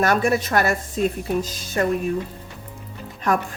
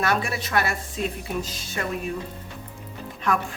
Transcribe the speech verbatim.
Now I'm going to try to see if you can show you how